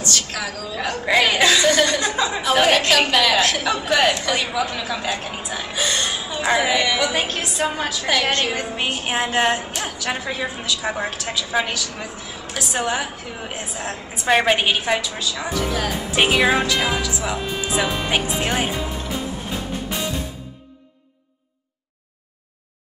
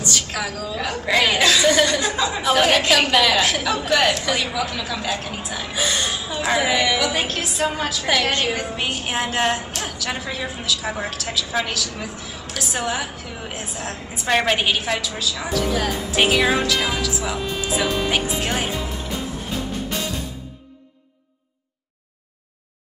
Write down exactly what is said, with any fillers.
Chicago. Oh, great. I want to come back. Oh, good. Well, you're welcome to come back anytime. Okay. All right. Well, thank you so much for thank chatting you. with me. And uh, yeah, Jennifer here from the Chicago Architecture Foundation with Priscilla, who is uh, inspired by the eighty-five Tours Challenge and yeah. taking her own challenge as well. So thanks. See you later.